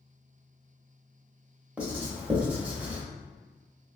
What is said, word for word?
(no speech)